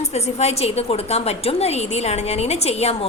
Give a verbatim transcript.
Specify ചെയ്ത് കൊടുക്കാൻ പറ്റുന്ന രീതിയിലാണ് ഞാൻ ഇതിനെ ചെയ്യാൻ പോകുന്നത്.